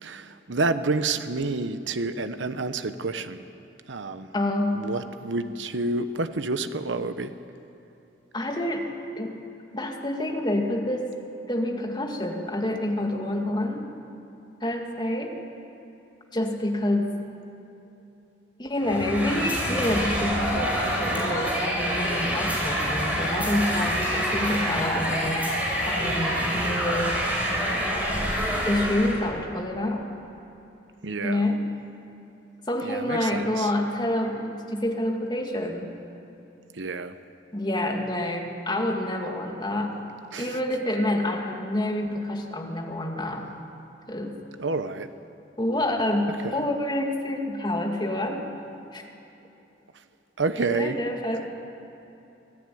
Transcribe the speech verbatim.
That brings me to an unanswered question. Um, Um, what would you what would your superpower be? I don't. That's the thing though, with this the repercussions. I don't think I'd want one per se, just because you know we see everything like technology happening really fast now. So having to have such a superpower and then having no issues that would follow that, you Yeah. know, Yeah, something makes like sense. what tele. Did you say teleportation? Yeah. Yeah, no, I would never want that. Even if it meant I had no repercussions, I would never want that. Because All right. what a Okay. overrated superpower to one. Okay. No, no offense.